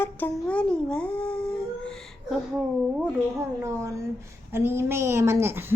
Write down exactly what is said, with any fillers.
จังว่านี่วะโอ้โหดูห้องนอนอันนี้แม่มันเนี่ย